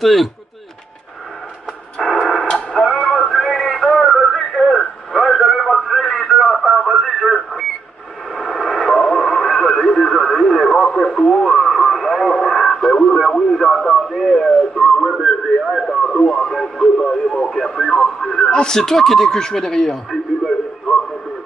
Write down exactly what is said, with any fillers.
côté. Désolé, les bons concours, ben oui, ben oui, j'entendais euh, sur le web S D R tantôt en train de préparer mon café, mon petit déjeuner. Ah, c'est toi qui as des couches derrière.